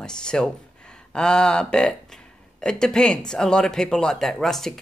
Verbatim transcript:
myself. Uh, but it depends. A lot of people like that rustic